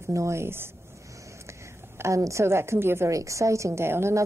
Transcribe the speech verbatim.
noise. And so that can be a very exciting day. On another